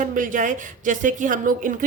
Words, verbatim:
मिल जाए, जैसे कि हम लोग इंक्रीज